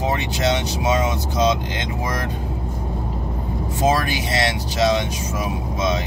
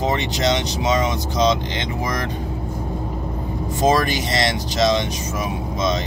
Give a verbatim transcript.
forty challenge tomorrow. It's called Edward forty hands challenge from by